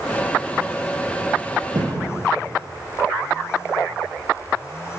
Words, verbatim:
(no speech)